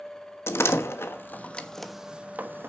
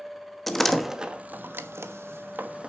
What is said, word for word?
(no speech)